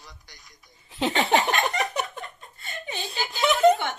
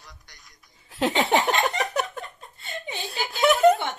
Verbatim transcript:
ভাত খাইছে তাই। এইটা কেমন কথা?